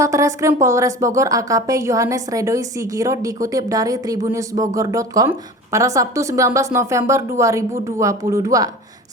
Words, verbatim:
Satreskrim Polres Bogor A K P Yohanes Redoi Sigiro dikutip dari tribunnews bogor titik com pada Sabtu sembilan belas November dua ribu dua puluh dua.